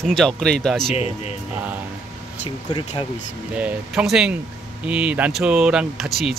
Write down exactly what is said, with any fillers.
중자 업그레이드 하시고. 네, 네, 네. 아. 지금 그렇게 하고 있습니다. 네, 평생 이 난초랑 같이